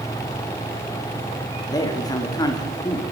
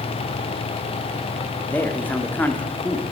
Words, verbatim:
There, he found a convert. Ooh.